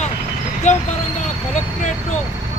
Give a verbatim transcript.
ఉద్యమపరంగా కలెక్టరేట్ను